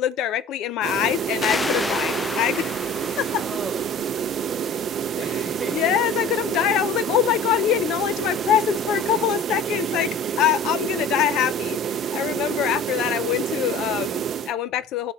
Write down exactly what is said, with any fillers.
look directly in my eyes and I could have died. I could Yes, I could have died. I was like, oh my god, he acknowledged my presence for a couple of seconds. Like, I, I'm gonna die happy. I remember after that I went to um I went back to the whole